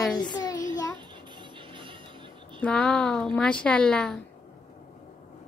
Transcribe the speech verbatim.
Wow, mashallah.